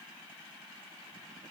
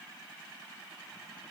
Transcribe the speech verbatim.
(no speech)